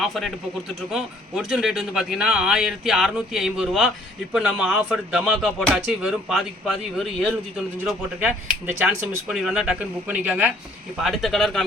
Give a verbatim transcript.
Offer rate இப்போ கொடுத்துட்ருக்கோம். Original rate வந்து பார்த்தீங்கன்னா ஆயிரத்தி அறநூற்றி ஐம்பது ரூபா. இப்போ நம்ம ஆஃபர் தமாக்கா போட்டாச்சு. வெறும் பாதிக்கு பாதி வெறும் ஏழ்நூற்றி தொண்ணூத்தஞ்சு ரூபா போட்டிருக்கேன். இந்த சான்ஸை மிஸ் பண்ணி வேணால் டக்குன்னு புக் பண்ணிக்காங்க. இப்போ அடுத்த கலர் காமி